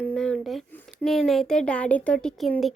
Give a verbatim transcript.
ఉన్నాయి. నేనైతే డాడీ తోటి కిందికి